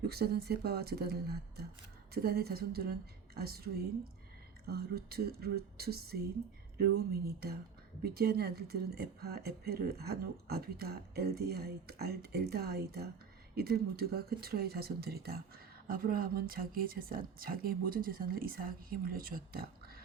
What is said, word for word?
육사는 세바와 드단을 낳았다. 드단의 자손들은 아수르인, 어, 루투, 루투스인, 르우민이다. 미디안의 아들들은 에파, 에페르, 한옥, 아비다, 엘디아이, 엘다아이다. 이들 모두가 크투라의 자손들이다. 아브라함은 자기의 재산, 자기의 모든 재산을 이삭에게 물려주었다.